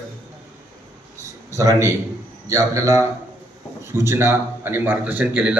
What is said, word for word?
सरांनी जे आपल्याला सूचना आणि मार्गदर्शन केलेलं